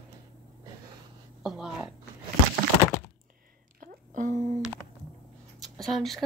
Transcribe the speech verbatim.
a lot. Um, so I'm just gonna